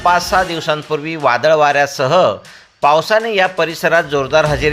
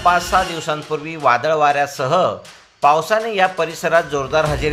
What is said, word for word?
पाच सहा दिवसांपूर्वी वादळ वाऱ्यासह पावसाने या परिसरात जोरदार हजेरी